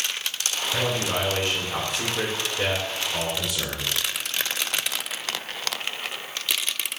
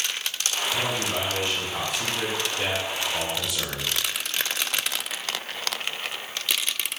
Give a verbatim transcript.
Penalty violation, top secret, death, all concerned.